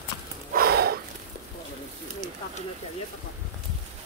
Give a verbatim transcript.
Whew.